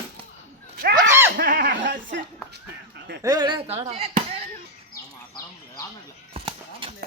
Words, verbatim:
ஏய் டேய் தரடா ஆமா பரம் ராமல்ல ராமல்ல